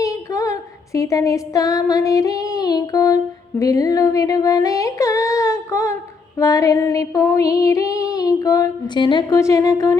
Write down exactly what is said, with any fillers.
coal సీతనిస్తామని రీకోల్ విల్లు విరువలేక coal వారెళ్ళిపోయి రీకోల్ జనకు జనకు